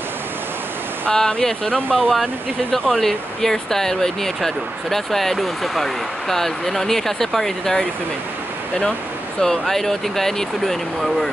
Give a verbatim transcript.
Um, yeah, so number one, this is the only hairstyle what nature do. So that's why I don't separate. Because, you know, nature separates it already for me. You know? So I don't think I need to do any more work.